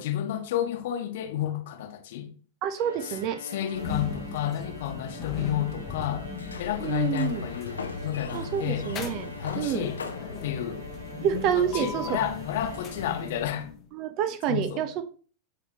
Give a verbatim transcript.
自分の興味本位で動く方たち、あ、そうですね。正義感とか何かを成し遂げようとか偉くなりたいとかいうのではなくて、楽しいっていう、楽しい、そうそう。俺はこっちだみたいな。確かに、いや、そ